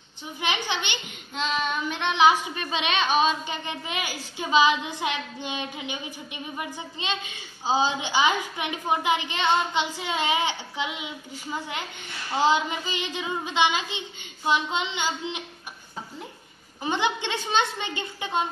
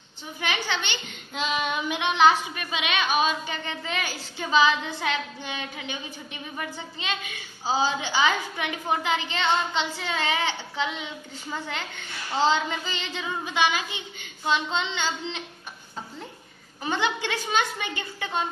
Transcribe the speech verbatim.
सो so friends अभी आ, मेरा last paper है और क्या कहते हैं इसके बाद शायद ठंडियों की छुट्टी भी पड़ सकती है। और आज चौबीस तारीख है और कल से है कल क्रिसमस है। और मेरे को ये जरूर बताना कि कौन कौन अपने अपने मतलब क्रिसमस में गिफ्ट कौन